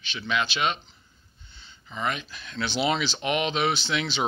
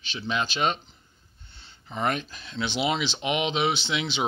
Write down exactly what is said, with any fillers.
should match up. All right, and as long as all those things are